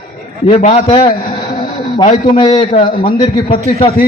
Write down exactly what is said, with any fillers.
ये बात है भाई, तुम्हें एक मंदिर की प्रतिष्ठा थी,